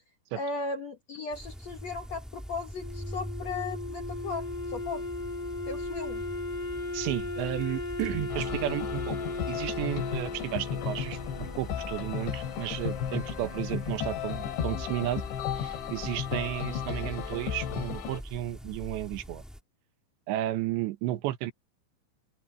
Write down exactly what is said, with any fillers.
Um, e estas pessoas vieram cá de propósito só para poder tatuar, só pode, penso eu. Sim, um, para explicar um, um pouco, existem uh, festivais de tatuagens um pouco por todo o mundo, mas uh, em Portugal, por exemplo, não está tão, tão disseminado. Existem, se não me engano, dois, um no Porto e um, e um em Lisboa. Um, no Porto é